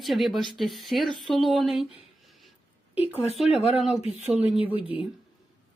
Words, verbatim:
Вибачте, сир солоний і квасоля варена в підсоленій воді.